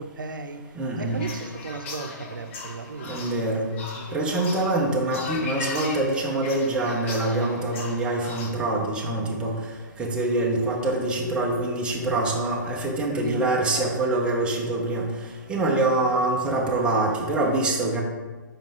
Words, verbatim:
europei, mm. e questo è stata una svolta per la vero. Recentemente una, una svolta diciamo del genere l'abbiamo avuto con gli iPhone Pro, diciamo tipo che il quattordici Pro e il quindici Pro sono effettivamente diversi a quello che era uscito prima. Io non li ho ancora provati, però ho visto che